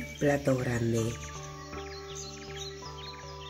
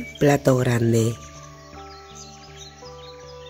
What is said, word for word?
plato grande.